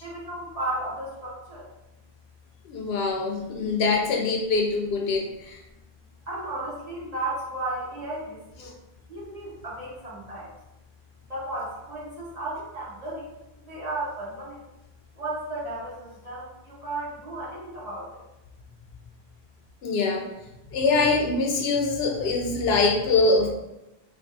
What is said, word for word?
They become part of the structure. Wow, that's a deep way to put it. And honestly, that's why A I rescue keep me awake sometimes. The consequences aren't temporary, they are permanent. Once the damage is done, you can't do anything about it. Yeah, A I misuse is like uh,